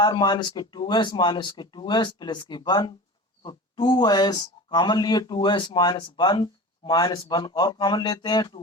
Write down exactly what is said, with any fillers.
are minus के to S minus के to S plus के वन, तो टू एस कॉमन लिए to S minus one minus one और कॉमन लेते हैं, टू